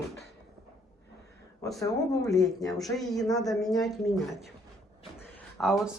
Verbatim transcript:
Оце обув літня, вже її треба міняти, міняти. А оце